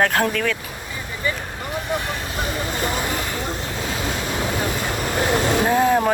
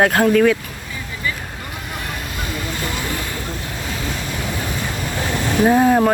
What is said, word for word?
Daghang liwit. Na mo